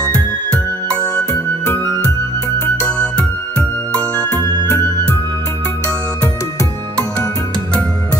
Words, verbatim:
(no speech)